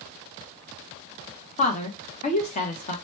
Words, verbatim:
Father, are you satisfied?